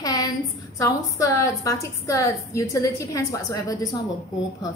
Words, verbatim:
pants, long skirts, batik skirts, utility pants, whatsoever, this one will go perfect.